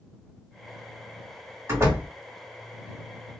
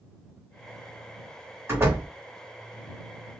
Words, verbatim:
(no speech)